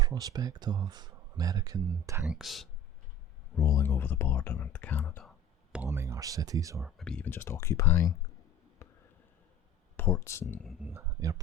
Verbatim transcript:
prospect of American tanks rolling over the border into Canada, bombing our cities, or maybe even just occupying ports and airports